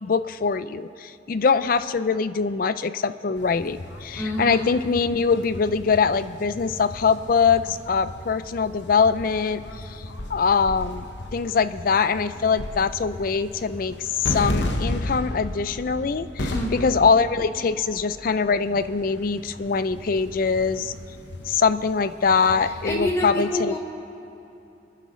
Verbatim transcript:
book for you. You don't have to really do much except for writing. And I think me and you would be really good at like business self-help books, uh, personal development, um, things like that. And I feel like that's a way to make some income additionally, because all it really takes is just kind of writing like maybe twenty pages, something like that. It And will you know, probably take people